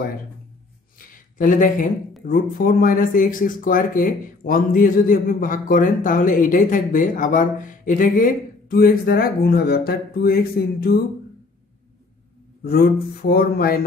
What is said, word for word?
Square. তাহলে দেখেন root four minus x স্কোয়ারকে ওয়ান দিয়ে যদি আপনি ভাগ করেন তাহলে এইটাই থাকবে, আবার এটাকে টু এক্স দ্বারা গুণ হবে, অর্থাৎ two x into root four minus